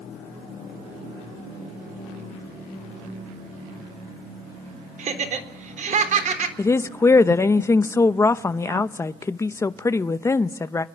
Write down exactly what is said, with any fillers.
It is queer that anything so rough on the outside could be so pretty within, said Rex.